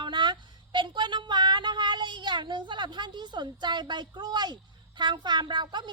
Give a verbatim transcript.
นะเป็นกล้วยน้ำว้านะคะและอีกอย่างหนึ่งสำหรับท่านที่สนใจใบกล้วยทางฟาร์มเราก็มี